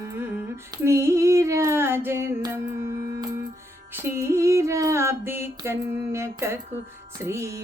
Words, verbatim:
నీరాజనం క్షీరాబ్ది కన్యకకు Shri